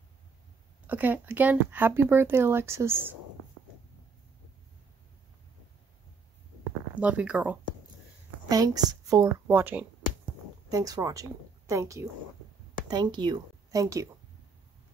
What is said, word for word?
Okay, again, happy birthday, Alexis. Love you, girl. Thanks for watching. Thanks for watching. Thank you. Thank you. Thank you.